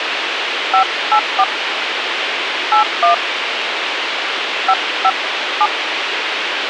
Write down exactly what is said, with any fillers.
(no speech)